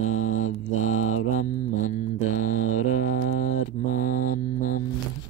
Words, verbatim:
Mandarar Mandarar